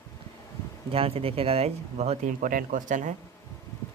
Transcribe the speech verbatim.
ध्यान से देखिएगा गाइज, बहुत ही इम्पोर्टेंट क्वेश्चन है।